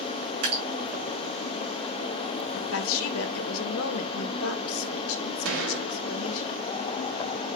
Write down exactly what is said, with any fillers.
For Bathsheba, it was a moment when Bud switched its explanation.